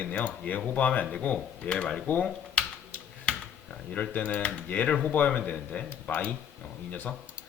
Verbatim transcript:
있네요. 얘 호버하면 안 되고 얘 말고 자, 이럴 때는 얘를 호버하면 되는데 마이 어, 이 녀석